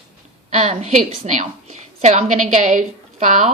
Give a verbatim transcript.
um, hoops now. So I'm going to go File,